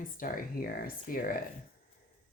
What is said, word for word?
Start here, Spirit.